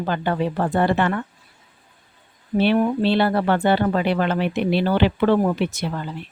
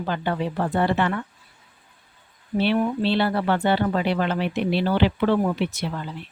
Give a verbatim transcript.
పడ్డావే బజారు దానా. మేము మీలాగా బజారును పడే వాళ్ళమైతే నీ నోరెప్పుడో మోపించేవాళ్ళమే.